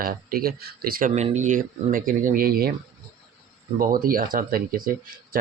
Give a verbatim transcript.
है, ठीक है। तो इसका मेनली ये मैकेनिज्म यही है, बहुत ही आसान तरीके से